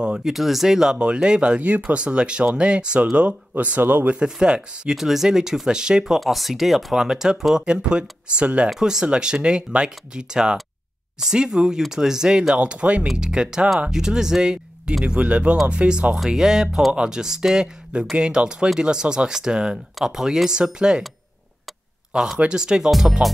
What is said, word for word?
Utilisez la mollet value pour sélectionner solo ou solo with effects. Utilisez les tout fléchés pour accéder à paramètres pour input select pour sélectionner mic guitar. Si vous utilisez l'entrée mic guitar, utilisez du nouveau level en phase arrière pour ajuster le gain d'entrée de la source externe. Appuyez sur play. Enregistrez votre